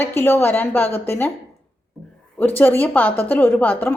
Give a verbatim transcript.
അര കിലോ വരാൻ പാകത്തിന് ഒരു ചെറിയ പാത്രത്തിൽ ഒരു പാത്രം